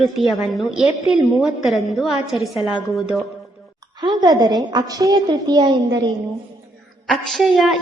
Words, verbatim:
ತೃತೀಯವನ್ನು April ಮೂವತ್ತರಂದು ಆಚರಿಸಲಾಗುವುದು. ಹಾಗಾದರೆ ಅಕ್ಷಯ ತೃತೀಯ ಎಂದರೇನು? ಅಕ್ಷಯ